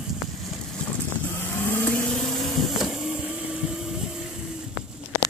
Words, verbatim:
(no speech)